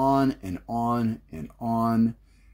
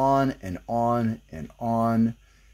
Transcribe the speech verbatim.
on and on and on.